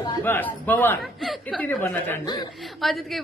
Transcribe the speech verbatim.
बस बवाल यति नै भन्न चाहन्छु। अजित